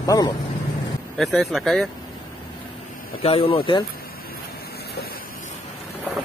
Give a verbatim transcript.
Vámonos. Esta es la calle. Acá hay un hotel.